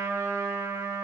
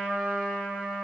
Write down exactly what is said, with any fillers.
(no speech)